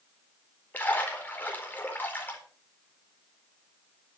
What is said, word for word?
(no speech)